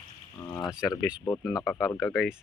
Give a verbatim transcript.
uh, service boat na nakakarga guys.